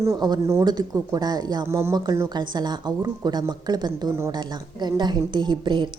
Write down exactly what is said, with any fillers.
ಅವ್ರು ನೋಡೋದಕ್ಕೂ ಕೂಡ ಯಾವ ಮೊಮ್ಮಕ್ಕಳನ್ನು ಕಳ್ಸಲ್ಲ, ಅವರು ಕೂಡ ಮಕ್ಕಳು ಬಂದು ನೋಡಲ್ಲ. ಗಂಡ ಹೆಂಡತಿ ಇಬ್ಬರೇ ಇರ್ತಾರೆ.